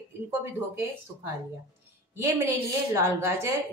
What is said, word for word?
इनको भी धो के सुखा लिया। ये मेरे लिए लाल गाजर